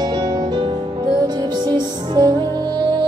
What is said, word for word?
The gypsy sun.